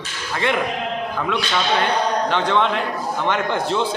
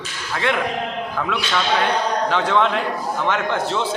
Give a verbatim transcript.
अगर हम लोग छात्र हैं, नौजवान हैं, हमारे पास जोश है,